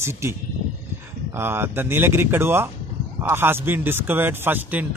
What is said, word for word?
city. Uh, the Nilagiri Kadua uh, has been discovered first in